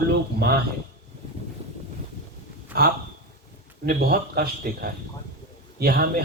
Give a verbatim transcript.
लोग माँ है, आपने बहुत कष्ट देखा है। यहाँ में